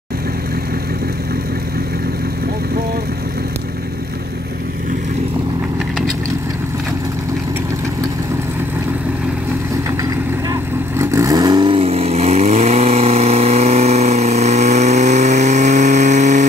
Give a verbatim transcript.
Motor.